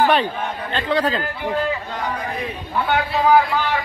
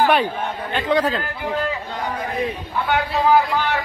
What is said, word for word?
ভাই এক লগে থাকেন।